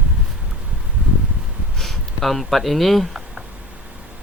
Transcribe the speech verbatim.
Empat ini